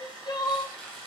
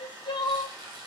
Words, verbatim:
(no speech)